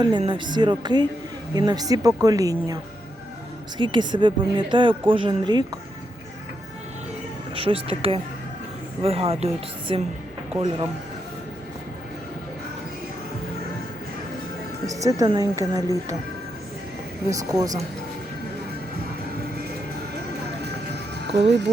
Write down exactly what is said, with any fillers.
На всі роки і на всі покоління. Скільки себе пам'ятаю, кожен рік щось таке вигадують з цим кольором. Ось це тоненьке на літо. Віскоза. Коли